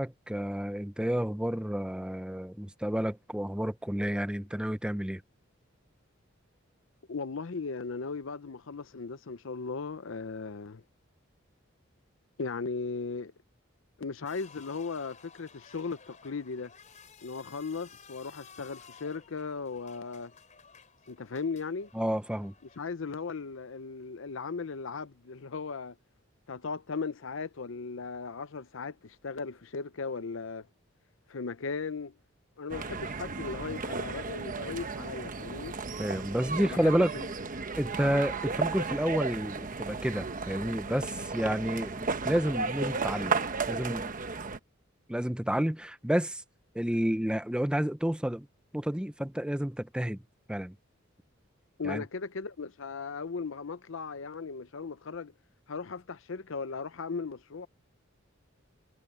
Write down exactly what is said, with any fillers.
لك آه، انت ايه اخبار آه، مستقبلك واخبار الكليه؟ يعني انت ناوي تعمل ايه؟ والله انا ناوي بعد ما اخلص هندسه ان شاء الله آه يعني مش عايز اللي هو فكره الشغل التقليدي ده، ان هو اخلص واروح اشتغل في شركه وانت فاهمني يعني. اه، فاهم. مش عايز اللي هو ال- ال- العامل العبد اللي هو انت هتقعد ثماني ساعات ولا عشر ساعات تشتغل في شركه ولا في مكان. انا ما بحبش حد اللي هو يبقى مرتب كويس عليا، فاهمني. فاهم، بس دي خلي بالك. انت انت ممكن في الاول تبقى كده فاهمني، بس يعني لازم لازم تتعلم. لازم لازم تتعلم. بس ال... لو انت عايز توصل النقطه دي فانت لازم تجتهد فعلا. ما انا يعني كده كده مش ه- اول ما ما اطلع، يعني مش اول ما اتخرج هروح افتح شركة ولا هروح اعمل مشروع.